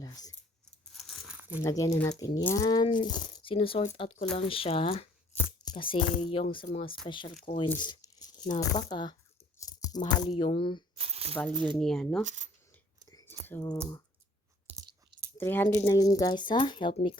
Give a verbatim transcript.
Lagyan na natin yan. Sinusort out ko lang siya kasi yung sa mga special coins na baka mahal yung value niya, no? So, three hundred na yun guys ha. Help me